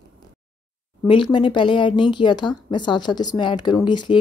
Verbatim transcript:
milk मैंने पहले add नहीं किया था, मैं साथ साथ इसमें ऐड करूँगी इसलिए